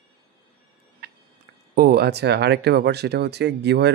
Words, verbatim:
ও আচ্ছা, আরেকটা ব্যাপার সেটা হচ্ছে গিভওয়ে